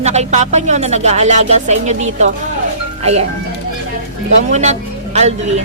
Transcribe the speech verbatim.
na kay papa nyo na nag-aalaga sa inyo dito. Ayan. Ikaw muna, Aldwin.